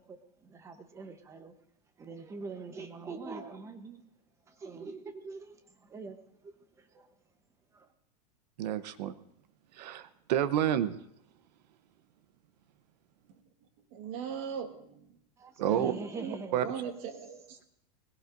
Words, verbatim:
put the habits in the title. And then if you really need some one-on-one, I might use it. So, yeah, yeah. Excellent. Devlin. No. Oh, question.